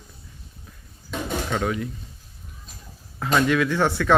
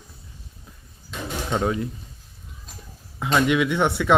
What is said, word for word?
ਖੜੋ ਜੀ। ਹਾਂਜੀ ਵੀਰ ਜੀ, ਸਤਿ ਸ਼੍ਰੀ ਅਕਾਲ।